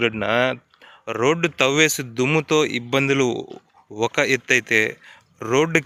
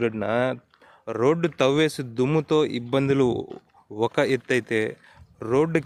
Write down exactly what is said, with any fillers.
road తవ్వేసి దుమ్ముతో ఇబ్బందులు ఒక ఎత్తైతే road